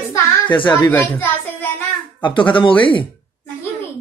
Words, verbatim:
कैसे अभी बैठे? अब तो खत्म हो गई। नहीं